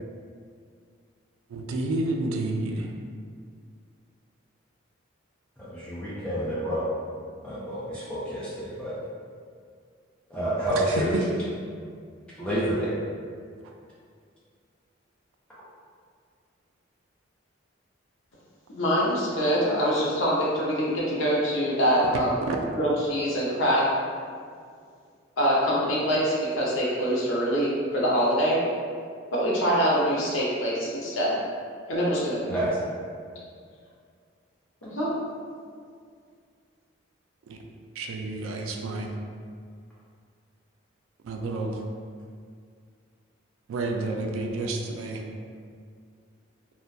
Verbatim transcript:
Indeed, indeed. How was your weekend? Well, uh, well, we spoke yesterday, but uh, how was your Labor Day? Mine was good. I was just telling Victor we didn't get to go to that um, grilled cheese and crab uh, company place because they closed early for the holiday. But we tried out a new steak place instead, and it was good. Nice. Uh-huh. Show you guys my my little bread that I made yesterday.